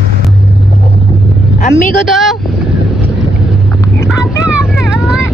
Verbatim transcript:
अम्मी को दो।